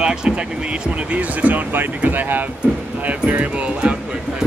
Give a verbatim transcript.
Actually, technically, each one of these is its own byte because I have I have variable output.